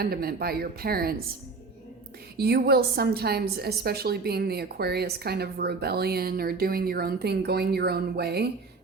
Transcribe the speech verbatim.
abandonment by your parents, you will sometimes, especially being the Aquarius kind of rebellion or doing your own thing, going your own way,